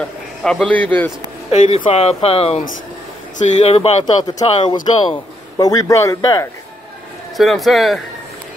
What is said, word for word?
I believe it's eighty-five pounds. See, everybody thought the tire was gone, but we brought it back. See what I'm saying?